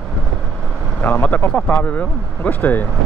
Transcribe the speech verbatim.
Ela moto é confortável, viu? Gostei.